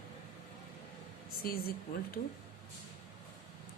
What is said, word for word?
C is equal to